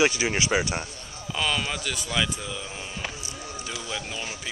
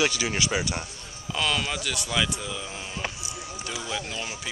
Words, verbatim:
What do you like to do in your spare time? Um, I just like to um, do what normal people